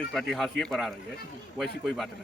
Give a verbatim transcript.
Party हाशिए पर आ रही है, वैसी कोई बात नहीं।